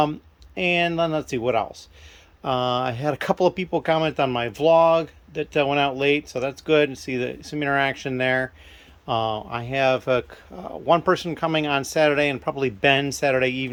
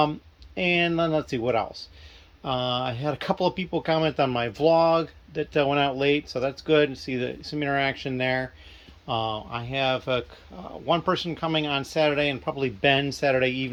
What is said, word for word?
Um, and then let's see what else. Uh, I had a couple of people comment on my vlog that uh, went out late, so that's good, and see the, some interaction there. Uh, I have uh, uh, one person coming on Saturday, and probably Ben Saturday evening.